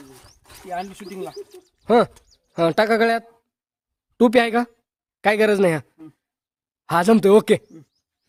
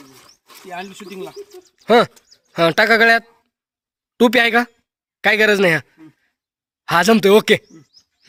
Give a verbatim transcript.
ती आणली शूटिंगला. हां हां टाका गळ्यात. टोपी आहे का? काय गरज नाही. हा हा जमतोय. ओके.